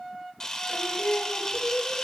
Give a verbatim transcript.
(no speech)